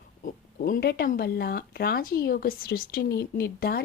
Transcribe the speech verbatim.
ఉండటం వల్ల రాజయోగ సృష్టిని నిర్ధారి